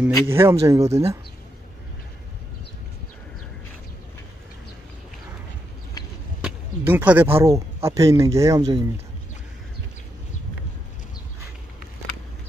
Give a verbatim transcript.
이게 헤엄정이거든요. 능파대 바로 앞에 있는 게 헤엄정입니다.